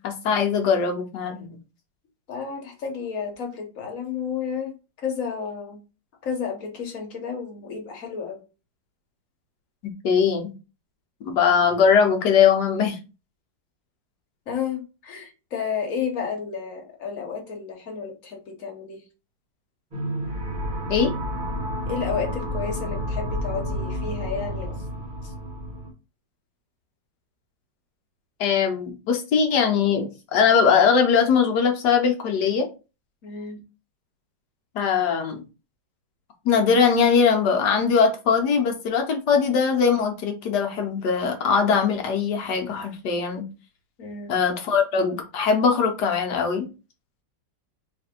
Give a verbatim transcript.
حاسة عايزة اجربه فعلا. هتحتاجي تابلت بقلم وكذا كذا ابلكيشن كده ويبقى حلو قوي. اوكي، بجربه كده يوما ما. اه، ده ايه بقى ال- الاوقات الحلوه اللي بتحبي تعمليها؟ ايه؟ ايه الاوقات الكويسه اللي بتحبي تقعدي فيها يعني؟ آه، بصي يعني انا ببقى اغلب الوقت مشغولة بسبب الكلية. مم. ف نادرا يعني لما ببقى عندي وقت فاضي، بس الوقت الفاضي ده زي ما قلت لك كده بحب اقعد اعمل اي حاجة حرفيا. مم. اتفرج، احب اخرج كمان قوي.